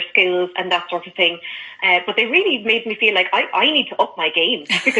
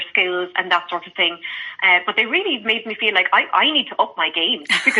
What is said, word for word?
skills and that sort of thing. Uh, but they really made me feel like I, I need to up my game because